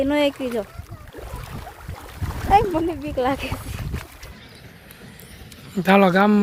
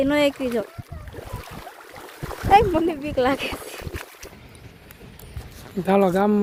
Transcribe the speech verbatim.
એનો એક જો મને બીક લાગે છે. ચાલો ગામ